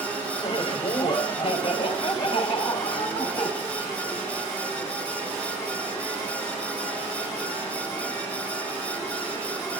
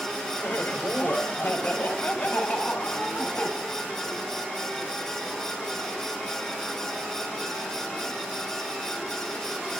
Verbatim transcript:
(no speech)